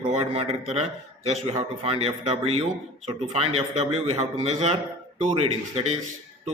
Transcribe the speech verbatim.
Provide ಮಾಡಿರ್ತಾರೆ. Just we have to find F W. So to find F W we have to measure two readings, that is two